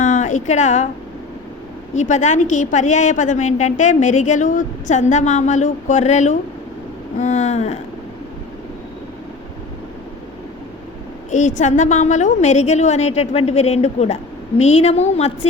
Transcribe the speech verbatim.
ఇక్కడ ఈ పదానికి పర్యాయ పదం ఏంటంటే మెరిగలు, చందమామలు, కొర్రలు, ఈ చందమామలు మెరిగలు అనేటటువంటివి రెండు కూడా. మీనము, మత్స్య